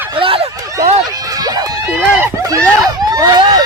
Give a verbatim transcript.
Wala na! Sila! Sila! Sila!